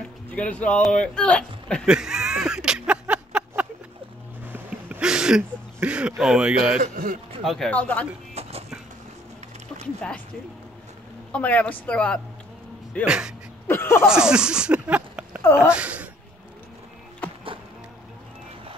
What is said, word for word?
You gotta swallow it. Oh my god. Okay. All gone. Fucking bastard. Oh my god, I must throw up. Ew. Wow. uh.